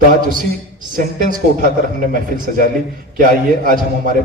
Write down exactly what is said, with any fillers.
तो आज उसी सेंटेंस को उठाकर हमने महफिल सजा ली कि आइए आज हम हमारे